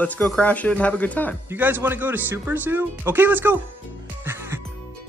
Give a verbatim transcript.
Let's go crash it and have a good time. You guys want to go to Super Zoo? Okay, let's go.